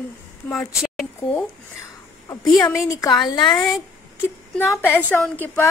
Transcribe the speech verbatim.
Merchant को। अभी हमें निकालना है कितना पैसा उनके पास